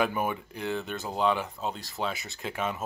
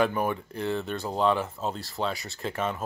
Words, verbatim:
Mode, uh, there's a lot of, all these flashers kick on.